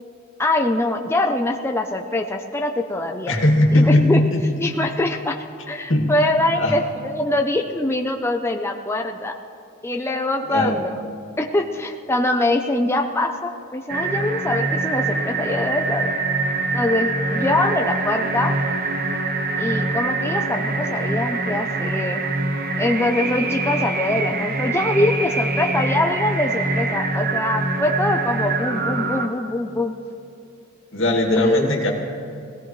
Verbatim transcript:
Ay, no, ya arruinaste la sorpresa, espérate todavía. Y me, y me deja- fue ahí esperando diez minutos en la puerta. Y luego cuando, Claro. cuando me dicen, ya pasa, me dicen, ay, ya vienes a ver que es una sorpresa, ya debes saber. Entonces, yo abro la puerta y como que ellos tampoco sabían qué hacer. Entonces un chico salió de la nada y dijo, ya viene de sorpresa, ya viene de sorpresa. O sea, fue todo como boom, boom, boom, boom, boom, boom. O sea, literalmente